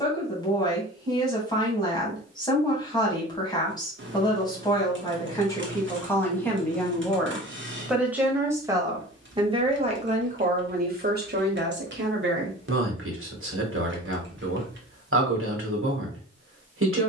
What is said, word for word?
Spoke of the boy. He is a fine lad, somewhat haughty perhaps, a little spoiled by the country people calling him the young lord, but a generous fellow, and very like Glencore when he first joined us at Canterbury. Mind, Peterson said, darting out the door. I'll go down to the barn. He